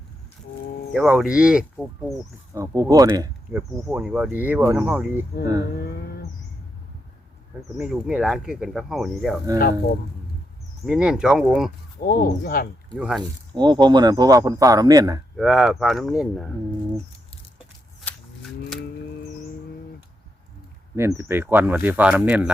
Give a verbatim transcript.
จะเว้าดีปูปูเออปูโพนี่เออปูโพนี่เว้าดีเว้านำเฮาดีอืมมันก็มีลูกมีหลานคือกันกับเฮานี่แล้วครับผมมีเน้นสององค์โอ้อยู่หั่นอยู่หั่นโอ้พอมื้อนั้นเพราะว่าเพิ่นฟ้าวน้ำเน้นน่ะเออฟ้าวน้ำเน้นน่ะอืมเน้นสิไปก่อนว่าสิฟ้าวน้ำเน้น